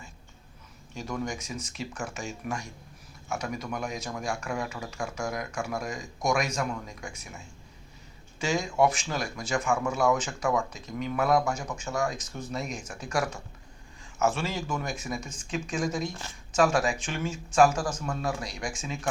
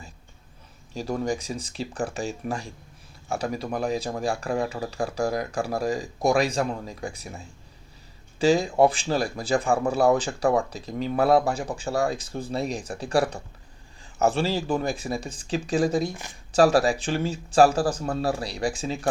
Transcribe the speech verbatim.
हे दोन vaccine skip करता येत नाहीत. आता मी तुम्हाला याच्यामध्ये अकराव्या आठवड्यात करता करणारे कोरायझा म्हणून एक वॅक्सिन आहे, ते ऑप्शनल आहेत. म्हणजे फार्मरला आवश्यकता वाटते की मी मला माझ्या पक्षाला एक्सक्यूज नाही घ्यायचा, ते करतात. अजूनही एक दोन वॅक्सिन आहेत ते स्किप केले तरी चालतात. ॲक्च्युली मी चालतात असं म्हणणार नाही. वॅक्सिन एक